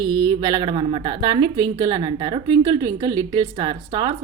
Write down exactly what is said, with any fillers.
వెలగడం అనమాట. దాన్ని ట్వింకిల్ అని అంటారు. Twinkle twinkle little star. Stars